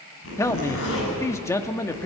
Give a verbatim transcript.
Tell me, do these gentlemen appreciate